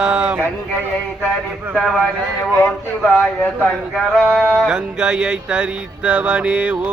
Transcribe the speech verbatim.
கங்கையை தரித்தவனே ஓம் சிவாய சங்கரா. கங்கையை தரித்தவனே